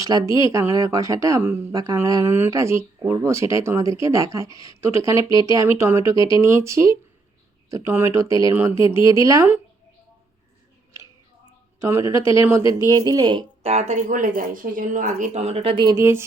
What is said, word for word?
মশলা দিয়ে এই কাঁকড়ার কষাটা বা কাঁকড়া রান্নাটা যে করব সেটাই তোমাদেরকে দেখায়। তো এখানে প্লেটে আমি টমেটো কেটে নিয়েছি, তো টমেটো তেলের মধ্যে দিয়ে দিলাম। টমেটোটা তেলের মধ্যে দিয়ে দিলে তাড়াতাড়ি গলে যায়, সেই জন্য আগে টমেটোটা দিয়ে দিয়েছি।